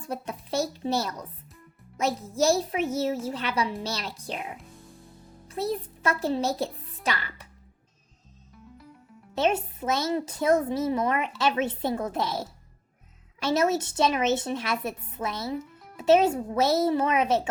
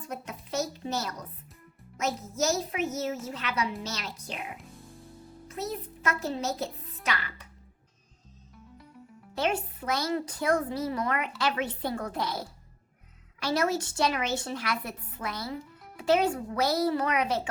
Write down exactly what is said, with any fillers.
with the fake nails. Like, yay for you, you have a manicure. Please fucking make it stop. Their slang kills me more every single day. I know each generation has its slang, but there is way more of it